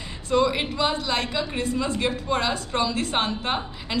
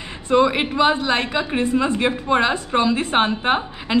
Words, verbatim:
So it was like a Christmas gift for us from the Santa, and